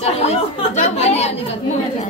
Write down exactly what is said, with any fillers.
Jangan jangan